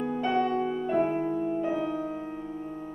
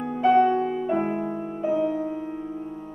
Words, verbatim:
(no speech)